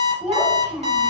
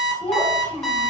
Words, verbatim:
Your turn.